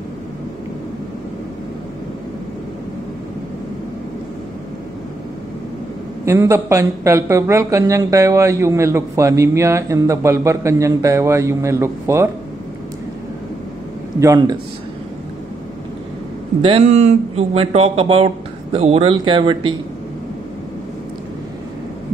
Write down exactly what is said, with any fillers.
In the palpebral conjunctiva, you may look for anemia. In the bulbar conjunctiva, you may look for jaundice. Then you may talk about the oral cavity.